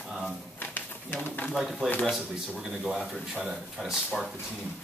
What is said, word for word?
um, you know, we like to play aggressively, so we're going to go after it and try to try to spark the team.